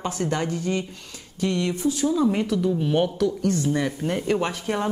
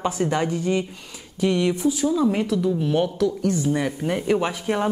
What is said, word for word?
capacidade de, de funcionamento do Moto Snap, né? Eu acho que ela